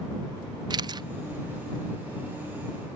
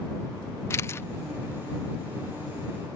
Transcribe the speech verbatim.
(no speech)